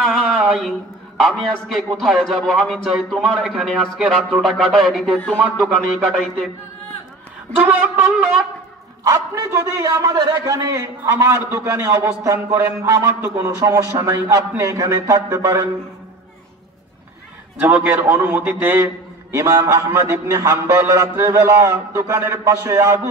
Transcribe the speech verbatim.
আমি আজকে কোথায় যাব, আমি চাই তোমার এখানে আজকে রাত্রটা কাটায় দিতে, তোমার দোকানেই কাটাইতে। যুবক বলল, আপনি যদি আমাদের এখানে আমার দোকানে অবস্থান করেন আমার তো কোনো সমস্যা নাই, আপনি এখানে থাকতে পারেন। যুবকের অনুমতিতে ইমাম আহমদ ইবনে হাম্বল রাত্রের বেলা দোকানের পাশে আগুন